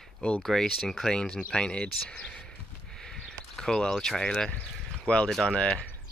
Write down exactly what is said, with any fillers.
all greased and cleaned and painted. Cool old trailer, welded on a